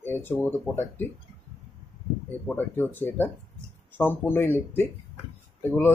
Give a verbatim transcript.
এই হচ্ছে মূলত প্রোডাক্টটি। এই প্রোডাক্টটি হচ্ছে এটা সম্পূর্ণ ইলেকট্রিক। এগুলো